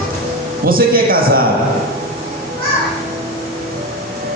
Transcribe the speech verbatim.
Você que é casado,